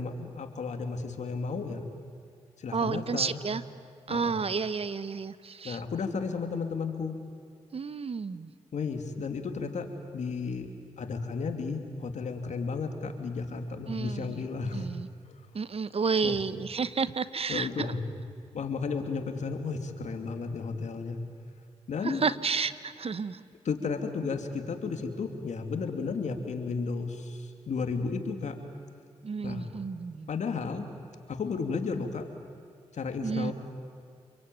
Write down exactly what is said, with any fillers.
ma eee, kalau ada mahasiswa yang mau ya, silahkan Oh, daftar, internship ya? Oh, heeh. iya iya iya iya iya. Nah, aku daftar nih sama teman-temanku. Mmm. Weis, dan itu ternyata diadakannya di hotel yang keren banget, Kak, di Jakarta tuh, di Mmm, Shangri-La. mhm, mhm, Wah wih. wah itu wah makanya waktu nyampe ke sana, "Wis keren banget ya hotelnya." Dan tu ternyata tugas kita tuh di situ, ya bener-bener nyiapin Windows dua ribu itu, Kak. Nah, Mmm, mhm. padahal aku baru belajar loh, Kak, cara Mmm. install.